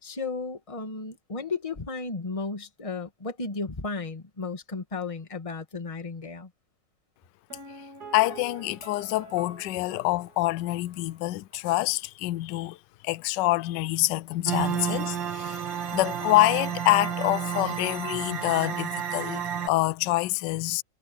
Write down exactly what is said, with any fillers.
So, um, when did you find most? Uh, what did you find most compelling about the Nightingale? I think it was the portrayal of ordinary people thrust into extraordinary circumstances. The quiet act of uh, bravery, the difficult uh, choices.